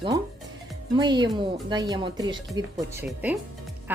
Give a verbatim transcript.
Ми йому даємо трішки відпочити.